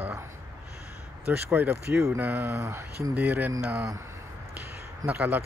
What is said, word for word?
Uh, there's quite a few na hindi rin uh, nakalaki